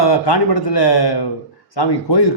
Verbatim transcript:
காணிமடத்தில் சாமி கோயில்